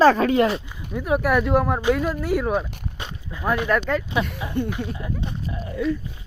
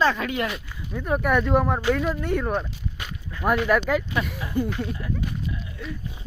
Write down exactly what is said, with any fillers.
પત્તા ખડિયા મિત્રો કે હજુ અમાર બહેનો જ નહીં રોડ મારી દાંત કાઢ